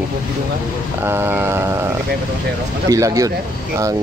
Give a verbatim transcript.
uh, pilag yun ang